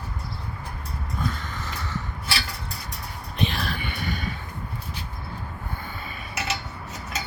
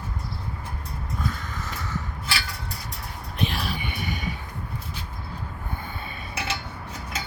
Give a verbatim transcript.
Ayan.